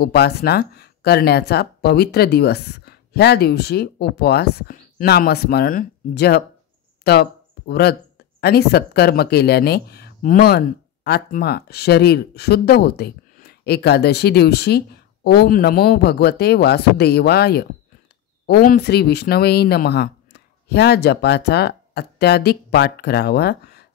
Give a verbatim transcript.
उपासना करण्याचा पवित्र दिवस। ह्या दिवशी उपवास, नामस्मरण, जप, तप, व्रत आणि सत्कर्म केल्याने मन, आत्मा, शरीर शुद्ध होते। एकादशी दिवशी ओम नमो भगवते वासुदेवाय, ओम श्री विष्णवे नमः ह्या जपाचा अत्याधिक पाठ करावा।